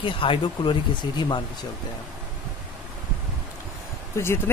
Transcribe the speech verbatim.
कि hydrochloric acid ही मान के चलते हैं। तो जितने